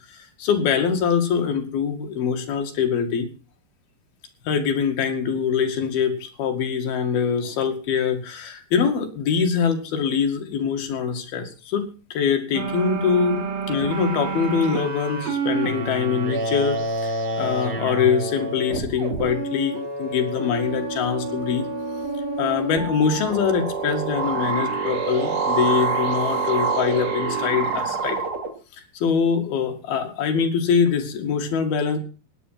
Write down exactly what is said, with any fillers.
So balance also improve emotional stability. Uh, giving time to relationships, hobbies, and uh, self-care, you know, these helps release emotional stress. So ta- taking to uh, you know talking to loved ones, spending time in nature, uh, or uh, simply sitting quietly give the mind a chance to breathe. Uh, when emotions are expressed and managed properly, they do not uh, pile up inside us, right? So uh, I I mean to say this emotional balance